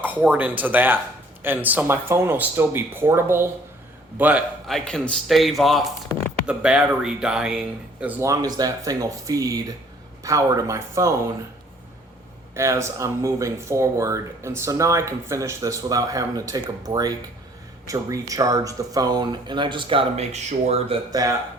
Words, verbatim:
cord into that. And so my phone will still be portable, but I can stave off the battery dying as long as that thing will feed power to my phone as I'm moving forward. And so now I can finish this without having to take a break to recharge the phone. And I just got to make sure that that